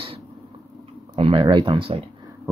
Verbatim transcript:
on my right hand side.